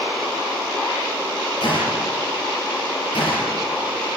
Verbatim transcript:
(no speech)